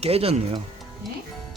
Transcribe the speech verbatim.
깨졌네요. 네?